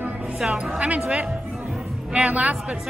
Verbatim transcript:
So I'm into it. And last but